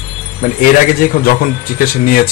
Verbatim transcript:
মানে এর আগে যে যখন চিকিৎসা নিয়েছে